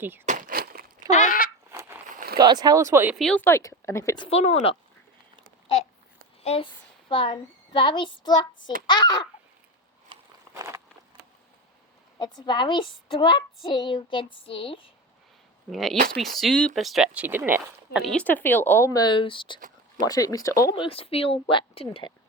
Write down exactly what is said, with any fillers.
sticky. Come on. You've got to tell us what it feels like and if it's fun or not. It is fun. Very stretchy. Ah! It's very stretchy, you can see. Yeah, it used to be super stretchy, didn't it? Yeah. And it used to feel almost, what did it used to almost feel wet, didn't it?